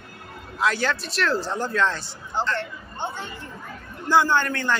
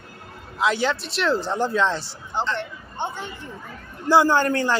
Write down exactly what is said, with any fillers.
Uh, you have to choose. I love your eyes. Okay. Uh, oh, thank you. No, no, I didn't mean like.